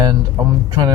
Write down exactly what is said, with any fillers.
and I'm trying